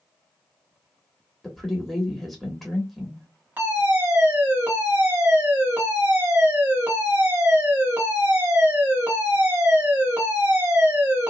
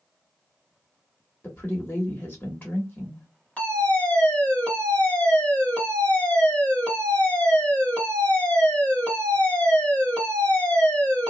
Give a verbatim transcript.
The pretty lady has been drinking.